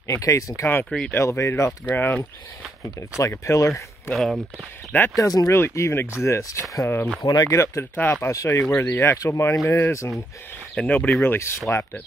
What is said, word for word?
encased in concrete, elevated off the ground. It's like a pillar. Um, that doesn't really even exist. Um, when I get up to the top, I'll show you where the actual monument is, and, and nobody really slapped it.